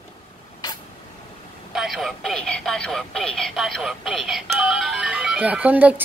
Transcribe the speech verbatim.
এখন দেখছি